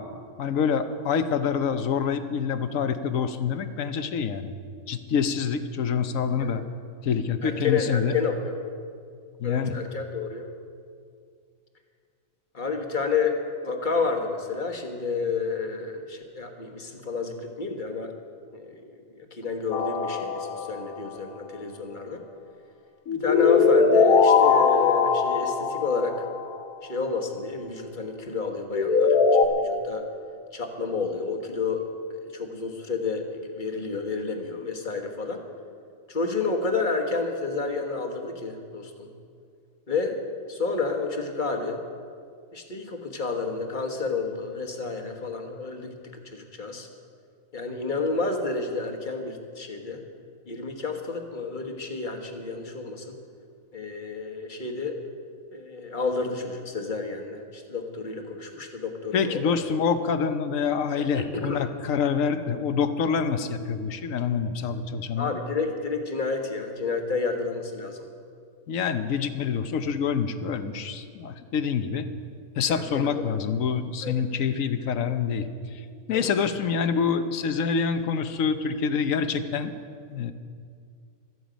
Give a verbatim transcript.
hani böyle ay kadar da zorlayıp illa bu tarihte doğsun demek bence şey yani. Ciddiyetsizlik, çocuğun sağlığını da tehlikeli yapıyor. Kendisini de. Erken alıyor. Yani. Evet, erken doğuruyor. Abi bir tane vaka vardı mesela. Şimdi şey yapmayayım, isim falan zikretmeyeyim de ama yakinen gördüğüm bir şeydi sosyal medya üzerinden, televizyonlarda. Bir tane hanımefendi işte şey estetik olarak şey olmasın diye vücut hani kilo alıyor bayanlar. Şimdi vücutta çatlama oluyor. O kilo çok uzun sürede veriliyor, verilemiyor vesaire falan. Çocuğunu o kadar erken sezaryenle aldırdı ki dostum. Ve sonra o çocuk abi işte ilkokul çağlarında kanser oldu vesaire falan, öldü gitti çocukcağız. Yani inanılmaz derecede erken bir şeyde. yirmi iki haftalık mı öyle bir şey yani, şimdi yanlış olmasın. Ee, şeyde e, aldırdı çocuk sezaryenle. İşte doktoruyla konuşmuştu. Doktor. Peki dostum, o kadın veya aile buna karar verdi. O doktorlar nasıl yapıyor bu işi? Ben anlamıyorum, sağlık çalışanı. Abi direkt direkt cinayet ya. Cinayetten yargılanması lazım. Yani gecikmeli de olsa o çocuk ölmüş mü? Ölmüş. Dediğin gibi hesap sormak lazım. Bu senin keyfi bir kararın değil. Neyse dostum, yani bu sezaryen konusu Türkiye'de gerçekten